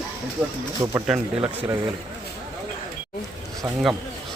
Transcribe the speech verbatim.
Super ten deluxe ఇరవై వేలు. సంగం